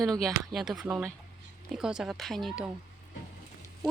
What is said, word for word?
लोग या यहाँ तो फुलों này, cái co chả có thay như tông.